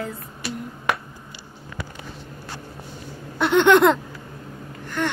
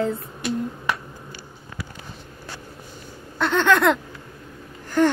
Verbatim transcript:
guys.